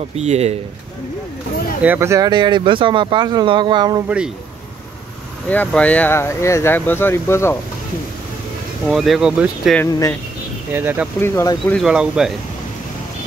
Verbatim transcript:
પીએ એ પછી અડી અડી બસો માં પાર્સલ નાખવા આવવું પડી એ ભૈયા એ જાય બસો રી બસો वो देखो बस स्टैंड ने ये जाता पुलिस वाला पुलिस वाला उबा है